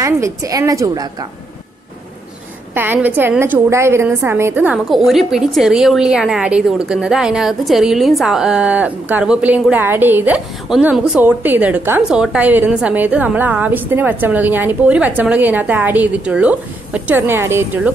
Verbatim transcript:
Pan വെച്ച് എണ്ണ ചൂടാക്കാം. Pan വെച്ച് എണ്ണ ചൂടായി വരുന്ന സമയത്ത് നമുക്ക് ഒരു പിടി ചെറിയ ഉള്ളിയാണ് ആഡ് ചെയ്ത് കൊടുക്കുന്നത്. അതിനകത്ത് ചെറിയുള്ളിയും കറുവേപ്പിലയും കൂടെ ആഡ് ചെയ്ത് ഒന്ന് നമുക്ക് സോട്ട് ചെയ്തെടുക്കാം. സോട്ടായി വരുന്ന സമയത്ത് നമ്മൾ ആവശ്യത്തിന് പച്ചമുളക്, ഞാനിപ്പോൾ ഒരു പച്ചമുളക് ഇതിനകത്ത് ആഡ് ചെയ്തിട്ടുള്ളൂ, ഒറ്റ ഒരെണ്ണേ ആഡ് ചെയ്തിട്ടുള്ളൂ.